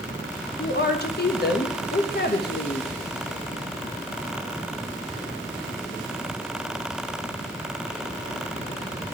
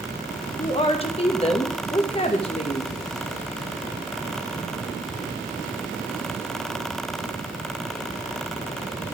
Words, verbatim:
You are to feed them with cabbage leaves.